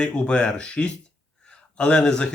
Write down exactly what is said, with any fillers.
У Б Р шість, але не захистив